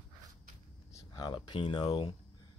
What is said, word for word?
some jalapeno,